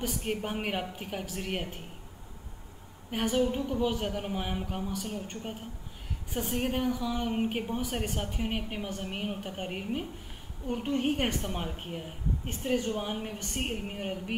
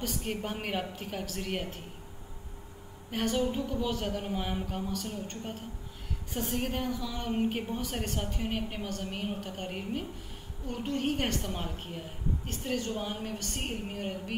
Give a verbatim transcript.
उसके बाहमी राब्ते का एक ज़रिया थी, लिहाजा उर्दू को बहुत ज़्यादा नुमाया मुकाम हासिल हो चुका था। सर सैयद अहमद ख़ान और उनके बहुत सारे साथियों ने अपने मज़ामीन और तकारीर में उर्दू ही का इस्तेमाल किया है। इस तरह ज़ुबान में वसी इल्मी और अदबी